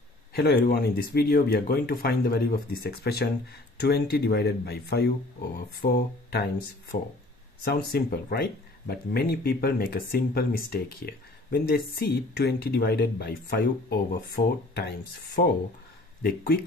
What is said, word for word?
Hello everyone, in this video we are going to find the value of this expression twenty divided by five over four times four. Sounds simple, right? But many people make a simple mistake here. When they see twenty divided by five over four times four, they quickly